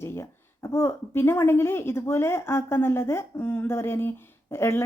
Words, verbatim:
ചെയ്യുക. അപ്പോൾ പിന്നെ വേണമെങ്കിൽ ഇതുപോലെ ആക്കാൻ നല്ലത് എന്താ പറയുക, എള്ള